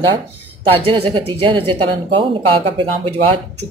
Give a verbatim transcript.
ताजर हज़रत खतीजा रज़ियल्लाहु अन्हा उनका का पैगाम भिजवा